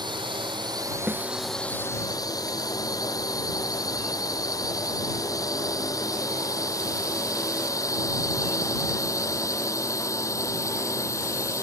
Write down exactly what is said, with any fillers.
(no speech)